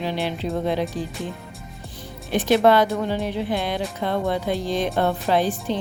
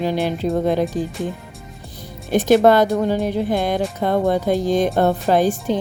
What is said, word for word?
उन्होंने एंट्री वगैरह की थी। इसके बाद उन्होंने जो है रखा हुआ था ये फ्राइज़ थी।